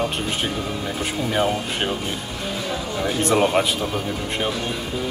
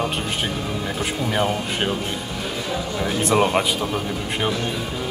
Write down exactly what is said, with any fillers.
Oczywiście gdybym jakoś umiał się od nich izolować, to pewnie bym się od nich